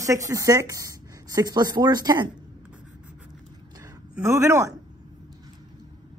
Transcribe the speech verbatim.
Six is six. Six plus four is ten. Moving on.